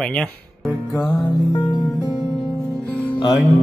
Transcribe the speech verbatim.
các bạn nha.